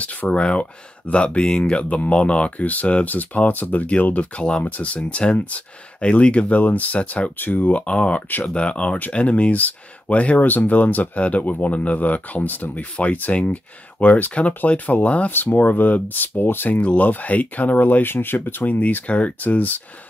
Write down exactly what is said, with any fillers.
throughout, that being the Monarch, who serves as part of the Guild of Calamitous Intent, a league of villains set out to arch their arch enemies, where heroes and villains are paired up with one another, constantly fighting, where it's kind of played for laughs, more of a sporting love-hate kind of relationship between these characters,